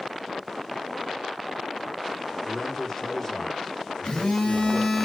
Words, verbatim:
Remember Charizard.